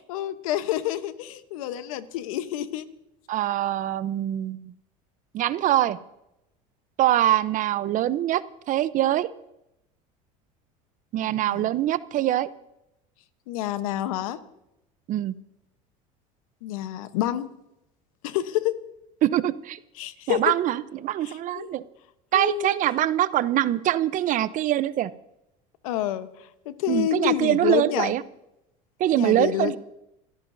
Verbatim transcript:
Ok, giờ đến lượt chị. Ờ, ngắn thôi. Tòa nào lớn nhất thế giới? Nhà nào lớn nhất thế giới? Nhà nào hả? Ừ. Nhà băng. Nhà băng hả? Nhà băng sao lớn được? Cái cái nhà băng nó còn nằm trong cái nhà kia nữa kìa. Ờ thế Ừ, cái nhà kia nó lớn vậy á. Cái gì mà lớn hơn?